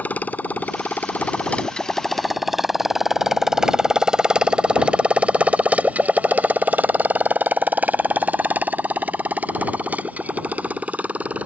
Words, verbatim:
(no speech)